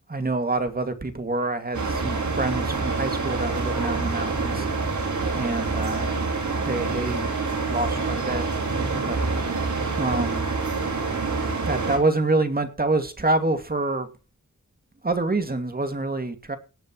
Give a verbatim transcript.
I know a lot of other people were. I had some friends from high school that were living out in the mountains, and uh, they, they lost quite a bit. But, um, that, that wasn't really much. That was travel for other reasons. It wasn't really tra-